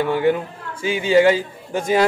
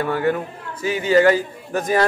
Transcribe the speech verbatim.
ਦੇਵਾਂਗੇ ਉਹਨੂੰ ਸ਼ਹੀਦੀ ਹੈਗਾ ਜੀ। ਦੱਸਿਆ